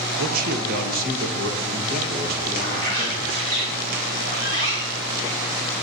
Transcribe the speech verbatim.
What she had done seemed to her incredible.